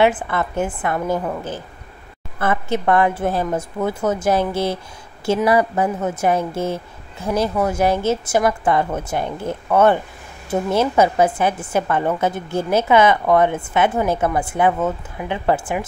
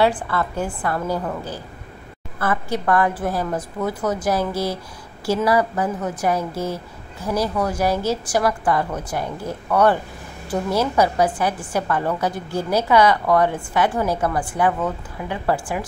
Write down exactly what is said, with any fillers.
Results आपके सामने होंगे। आपके बाल जो है मजबूत हो जाएंगे, गिरना बंद हो जाएंगे, घने हो जाएंगे, चमकदार हो जाएंगे। और जो मेन पर्पस है जिससे बालों का जो गिरने का और सफ़ेद होने का मसला है वो हंड्रेड परसेंट